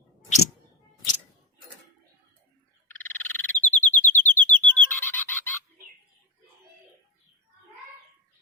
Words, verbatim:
(no speech)